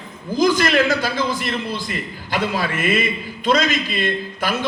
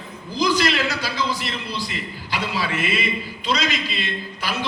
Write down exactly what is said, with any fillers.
ஊசியில் என்ன தங்க ஊசி இரும்பு ஊசி, அது மாதிரி துறவிக்கு தங்க